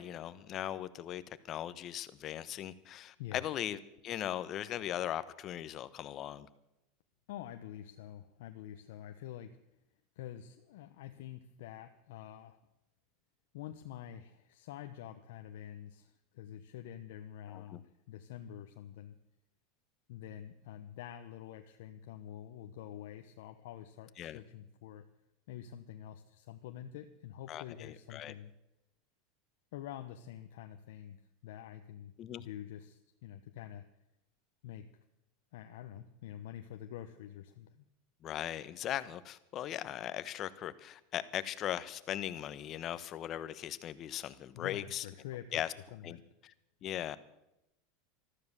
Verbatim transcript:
you know, now with the way technology is advancing, I Yeah. believe, you know, there's gonna be other opportunities that'll come along. Oh, I believe so. I believe so. I feel like because uh, I think that uh, once my side job kind of ends, because it should end Mhm. around December or something, then uh, that little extra income will, will go away. So I'll probably start Yeah, searching for maybe something else to supplement it. And hopefully right, there's right. something around the same kind of thing that I can Mhm. do just, you know, to kind of make, I, I don't know, you know, money for the groceries or something. Right, exactly. Well, yeah, extra cur e extra spending money, you know, for whatever the case may be, something Yeah, breaks, for a you know, trip or gas for money. something. Yeah.